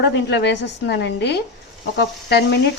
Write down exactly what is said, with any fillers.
కూడా దీంట్లో వేసేస్తున్నానండి. ఒక టెన్ మినిట్స్